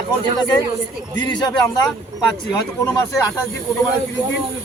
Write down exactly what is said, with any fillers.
দিন হিসাবে আমরা পাচ্ছি, হয়তো কোনো মাসে আঠাশ দিন, কোনো মাসে তিরিশ দিন।